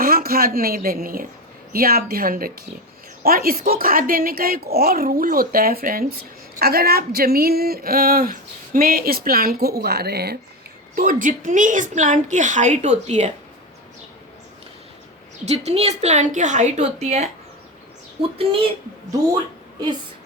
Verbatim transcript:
हाँ खाद नहीं देनी है, ये आप ध्यान रखिए। और इसको खाद देने का एक और रूल होता है फ्रेंड्स, अगर आप ज़मीन में इस प्लांट को उगा रहे हैं तो जितनी इस प्लांट की हाइट होती है जितनी इस प्लांट की हाइट होती है उतनी दूर इस